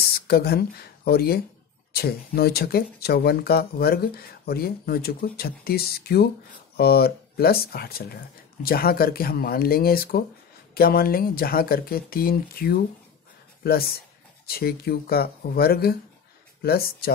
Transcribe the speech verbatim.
का घन और ये छः, नौ छके चौवन का वर्ग और ये नौ चौको छत्तीस क्यू और प्लस आठ चल रहा है। जहाँ करके हम मान लेंगे इसको, क्या मान लेंगे, जहाँ करके तीन क्यू प्लस छः क्यू का वर्ग प्लस चार